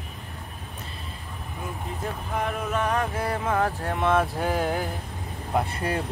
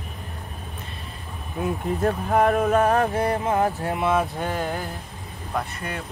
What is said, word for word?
কি যে ভালো লাগে মাঝে মাঝে পাশে